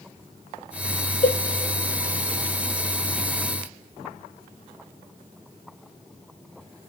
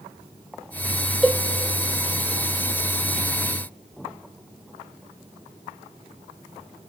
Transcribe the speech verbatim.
(no speech)